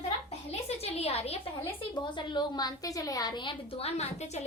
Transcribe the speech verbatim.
तरह पहले से चली आ रही है, पहले से ही बहुत सारे लोग मानते चले आ रहे हैं, विद्वान मानते चले